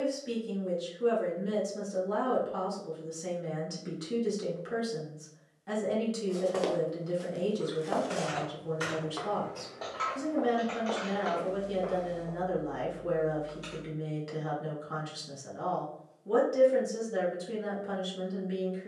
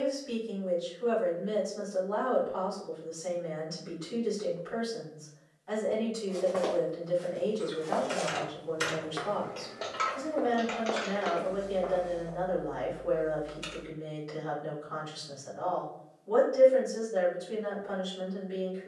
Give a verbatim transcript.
of speaking which whoever admits must allow it possible for the same man to be two distinct persons, as any two that have lived in different ages without the knowledge of one another's thoughts. Isn't a man punished now for what he had done in another life, whereof he could be made to have no consciousness at all? What difference is there between that punishment and being